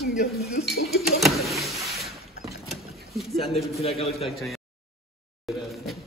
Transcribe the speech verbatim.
Yanınıza sokacağım. Sen de bir plakalık takacaksın ya.